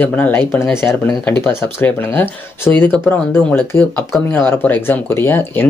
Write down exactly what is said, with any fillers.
அப்படின்னா லைக் பண்ணுங்கள், ஷேர் பண்ணுங்கள், கண்டிப்பாக சப்ஸ்கிரைப் பண்ணுங்கள். ஸோ இதுக்கப்புறம் வந்து உங்களுக்கு அப்கமிங்காக வரப்போகிற எக்ஸாமுக்குரிய